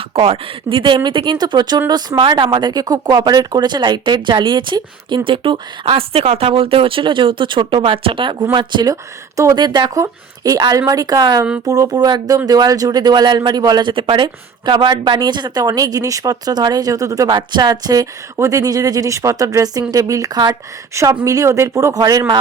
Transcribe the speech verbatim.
কর। দিদা এমনিতে কিন্তু প্রচণ্ড স্মার্ট, আমাদেরকে খুব কোঅপারেট করেছে, লাইট টাইট জ্বালিয়েছি, কিন্তু একটু আস্তে কথা বলতে হচ্ছিল যেহেতু ছোট বাচ্চাটা ঘুমাচ্ছিল। তো ওদের দেখো এই আলমারি পুরো পুরো একদম দেওয়াল জুড়ে দেওয়াল আলমারি বলা যেতে পারে, কাবার্ড বানিয়েছে, তাতে অনেক জিনিসপত্র ধরে, যেহেতু দুটো বাচ্চা আছে ওদের নিজেদের জিনিসপত্র, ড্রেসিং টেবিল, খাট সব মিলিয়ে ওদের পুরো ঘরের মা